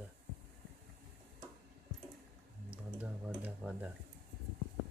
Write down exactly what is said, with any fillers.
Вода, вода, вода.